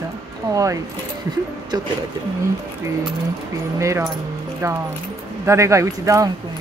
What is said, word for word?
かわいい。ちょっとだけ。ミッフィー、ミッフィー、メラニー、ダン。誰がうちダン君